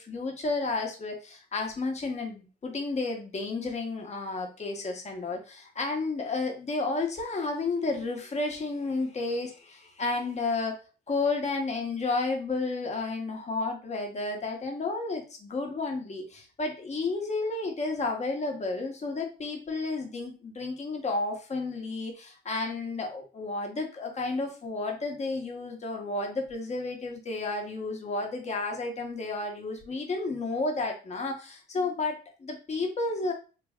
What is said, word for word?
future as well, as much in a, putting their endangering uh, cases and all. And uh, they also having the refreshing taste and uh, cold and enjoyable uh, in hot weather, that and all, it's good only. But easily it is available, so that people is drink, drinking it oftenly. And what the k- kind of water they used, or what the preservatives they are used, what the gas item they are used, we didn't know that na. So but the people's